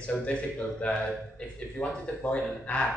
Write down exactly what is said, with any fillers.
It's so difficult that if, if you want to deploy an app